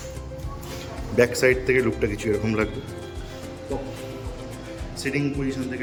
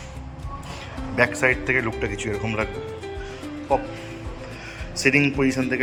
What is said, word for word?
Back side থেকে লুকটা কিছু এরকম লাগবে। সিটিং পজিশন থেকে